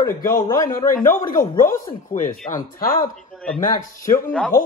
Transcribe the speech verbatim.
to go. Ryan Hunter, nobody go. Rosenquist on top of Max Chilton.